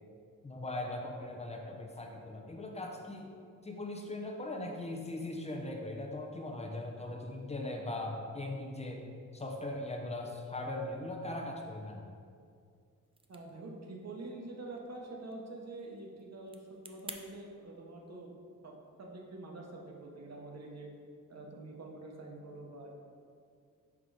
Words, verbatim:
Mobile বা computer বা ল্যাপটপের সার্কিট দিলাম, এগুলো কাজ কি ট্রিপল স্টুডেন্টরা করে নাকি সিসি স্টুডেন্টরা করে? এটা তোমার কি মনে হয়? যেমন ধরো যে ইন্টেলে বা এএমডি যে সফটওয়্যার ইয়াগুলো হার্ডওয়্যার এগুলো কারা কাজ করে না? দেখো ট্রিপলির যেটা ব্যাপার সেটা হচ্ছে যে ইলেকট্রিক্যাল সত্যতা বলতে তোমার তো সব সাবজেক্টের মাদার সাবজেক্ট বলতে গেলে আমাদের এই যে তুমি কম্পিউটার সায়েন্স বলো বা